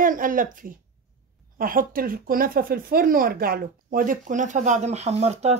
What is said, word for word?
هنقلب فيه. هحط الكنافه في الفرن وارجع له. وادي الكنافه بعد ما حمرتها